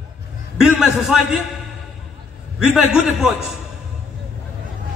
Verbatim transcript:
build my society with my good approach.